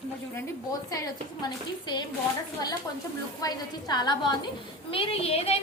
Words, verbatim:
చూడండి both side వచ్చేసి మనకి సేమ్ బార్డర్స్ వల్ల కొంచెం లుక్ వైజ్ వచ్చి చాలా బాగుంది. మీరు ఏదైనా